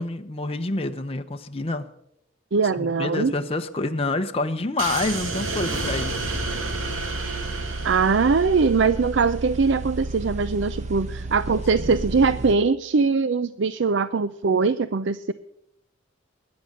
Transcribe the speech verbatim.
me morrer de medo, eu não ia conseguir, não. Ia Sou muito medroso não. pra essas coisas. Não, eles correm demais, não tem força pra isso. Ai, mas no caso, o que que iria acontecer? Já imaginou, tipo, acontecesse de repente, os bichos lá, como foi que aconteceu?